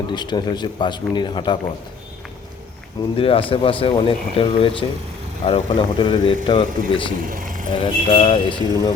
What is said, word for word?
Distance হচ্ছে পাঁচ minute হাঁটা পথ। মন্দিরের আশেপাশে অনেক হোটেল রয়েছে, আর ওখানে হোটেলের রেটটাও একটু বেশি। এক একটা এসি রুমে